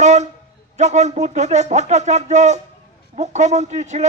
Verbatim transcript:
যখন বুদ্ধদেব ভট্টাচার্য মুখ্যমন্ত্রী ছিলেন